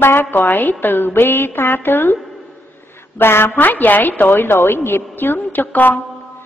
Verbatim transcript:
ba cõi từ bi tha thứ và hóa giải tội lỗi nghiệp chướng cho con.